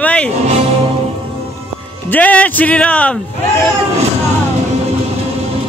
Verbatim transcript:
भाई जय श्री राम।